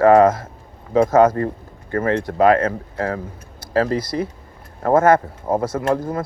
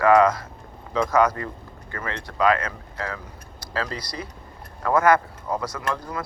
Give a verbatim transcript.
uh, Bill Cosby getting ready to buy M- M- N B C. And what happened? All of a sudden, all these women